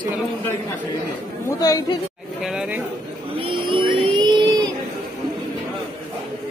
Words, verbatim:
ମୁଁ ତ ଏଇଠି ଖେଳରେ